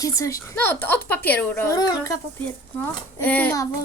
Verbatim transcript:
Takie coś. No, to od papieru rolka. Rolka papieru, no. E,